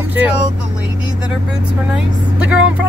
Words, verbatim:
too. Tell the lady that her boots were nice. The girl in front.